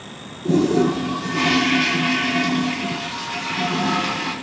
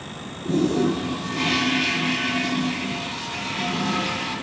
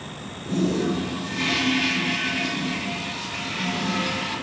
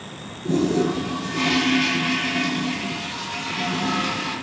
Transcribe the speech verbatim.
(no speech)